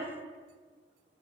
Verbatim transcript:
(no speech)